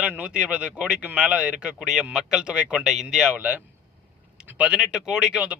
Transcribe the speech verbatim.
நூற்றி இருபது கோடிக்கு மேலே இருக்கக்கூடிய மக்கள் தொகை கொண்ட இந்தியாவில் பதினெட்டு கோடிக்கு வந்து